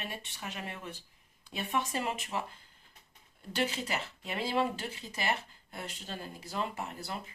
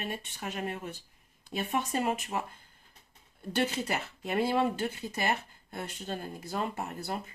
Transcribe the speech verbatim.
planète, tu seras jamais heureuse. Il y a forcément, tu vois, deux critères. Il y a minimum deux critères. Euh, je te donne un exemple. Par exemple,